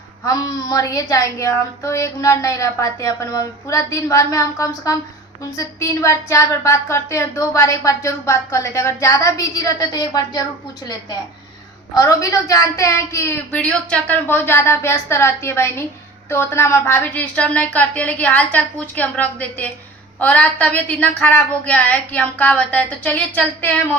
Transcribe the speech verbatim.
हम मरिए जाएंगे, हम तो एक मिनट नहीं रह पाते अपन मम्मी। पूरा दिन भर में हम कम से कम उनसे तीन बार चार बार बात करते हैं, दो बार एक बार जरूर बात कर लेते हैं। अगर ज़्यादा बिजी रहते तो एक बार जरूर पूछ लेते हैं। और वो भी लोग जानते हैं कि वीडियो के चक्कर में बहुत ज़्यादा व्यस्त रहती है बहनी, तो उतना हमारी भाभी डिस्टर्ब नहीं करती है, लेकिन हाल चाल पूछ के हम रख देते हैं। और आज तबीयत इतना ख़राब हो गया है कि हम क्या बताएं। तो चलिए चलते हैं।